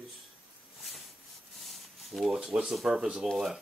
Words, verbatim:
What's, what's the purpose of all that?